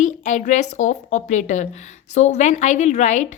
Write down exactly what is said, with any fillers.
the address of operator. So when I will write